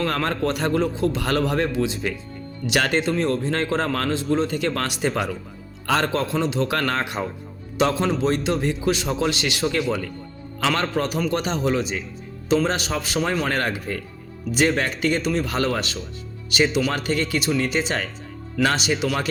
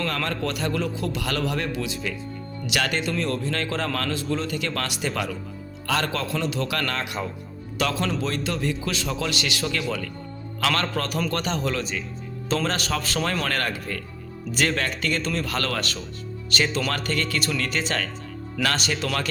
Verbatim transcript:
এবং আমার কথাগুলো খুব ভালোভাবে বুঝবে, যাতে তুমি অভিনয় করা মানুষগুলো থেকে বাঁচতে পারো আর কখনো ধোঁকা না খাও। তখন বৈদ্য ভিক্ষু সকল শিষ্যকে বলে, আমার প্রথম কথা হলো যে তোমরা সব সময় মনে রাখবে, যে ব্যক্তিকে তুমি ভালোবাসো সে তোমার থেকে কিছু নিতে চায় না, সে তোমাকে